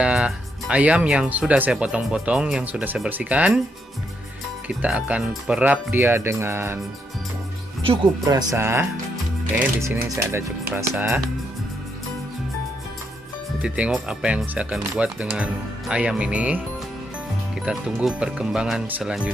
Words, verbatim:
ayam yang sudah saya potong-potong, yang sudah saya bersihkan. Kita akan perap dia dengan cukup rasa. Oke, di sini saya ada cukup rasa. Nanti tengok apa yang saya akan buat dengan ayam ini. Kita tunggu perkembangan selanjutnya.